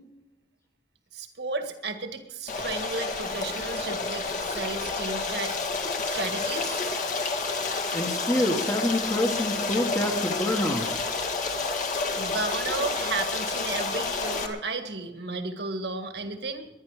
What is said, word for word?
Sports athletics training like professionals develop precise field tra- strategies. And still, seventy percent fall back to burnout. Burnout happens in every field or I T, medical law, anything.